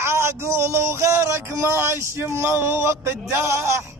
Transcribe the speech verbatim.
عاقول وغيرك ماشي موق الداح.